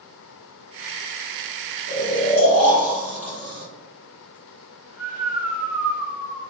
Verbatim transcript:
(no speech)